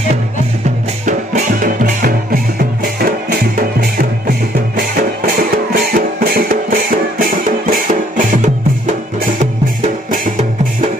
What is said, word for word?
(no speech)